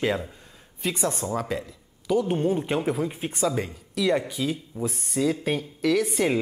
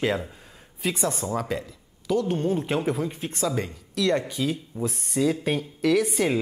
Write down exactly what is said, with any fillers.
Espera, fixação na pele. Todo mundo quer um perfume que fixa bem. E aqui você tem excelente